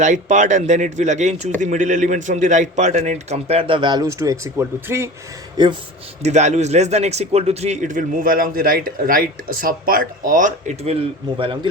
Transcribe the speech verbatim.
right part, and then it will again choose the middle element from the right part, and it compare the values to x equal to three. If the value is less than x equal to three, it will move along the right right sub part, or it will move along the